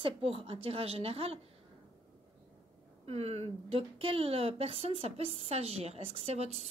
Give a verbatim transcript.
C'est pour un tirage général. De quelle personne ça peut s'agir? Est-ce que c'est votre